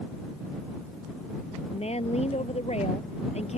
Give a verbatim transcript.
The man leaned over the rail and